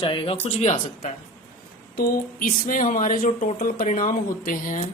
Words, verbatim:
जाएगा, कुछ भी आ सकता है। तो इसमें हमारे जो टोटल परिणाम होते हैं